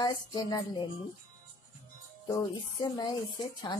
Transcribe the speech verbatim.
strainer ले ली, तो इससे मैं इसे छान